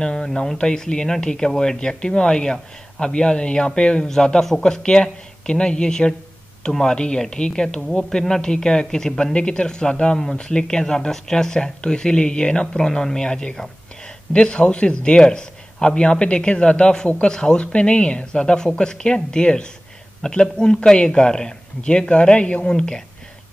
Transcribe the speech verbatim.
Noun था इसलिए ना, ठीक है, वो एडजेक्टिव में आ गया। अब यार यहाँ पे ज़्यादा फोकस क्या है कि ना ये शर्ट तुम्हारी है, ठीक है, तो वो फिर ना, ठीक है, किसी बंदे की तरफ ज़्यादा मुंसलिक है, ज़्यादा स्ट्रेस है, तो इसीलिए ये ना प्रोनाउन में आ जाएगा। This house is theirs. अब यहाँ पे देखें ज़्यादा फोकस हाउस पे नहीं है, ज़्यादा फोकस क्या है, देयर्स, मतलब उनका ये घर है, ये घर है, ये उनका है।